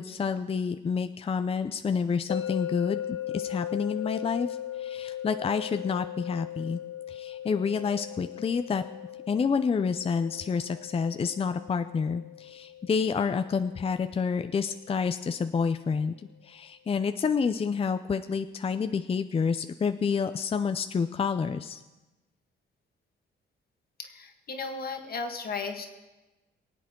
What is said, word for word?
subtly make comments whenever something good is happening in my life, like I should not be happy. I realized quickly that anyone who resents your success is not a partner. They are a competitor disguised as a boyfriend. And it's amazing how quickly tiny behaviors reveal someone's true colors. You know what else drives